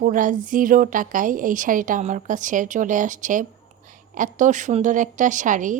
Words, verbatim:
পুরা জিরো টাকায় এই শাড়িটা আমার কাছে চলে আসছে। এত সুন্দর একটা শাড়ি।